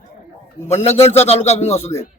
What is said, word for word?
मंडणगडचा तालुका असू दे,